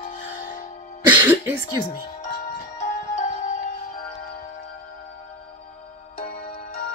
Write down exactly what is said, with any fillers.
Excuse me.